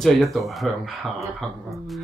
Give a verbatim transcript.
即係一度向下行啊。